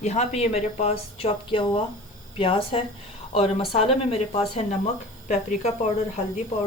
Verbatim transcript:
यहाँ पे ये मेरे पास चॉप किया हुआ प्याज है और मसाला में मेरे पास है नमक, पेपरिका पाउडर, हल्दी पाउडर,